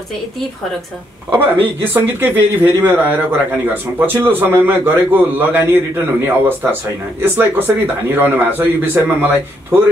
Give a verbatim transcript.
चाहिँ यति फरक छ। अब हामी गीत संगीतकै फेरि फेरिमा रहेर कुराकानी गर्छौं। पछिल्लो समयमा गरेको लगानी रिटर्न हुने अवस्था छैन। यसलाई कसरी धानिरहनु भएको छ यो विषयमा मलाई थोरै